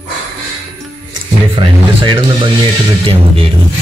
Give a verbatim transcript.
Front side ഒന്ന് ഭംഗിയായിട്ട് കിട്ടിയാൽ മതിയായിരുന്നു.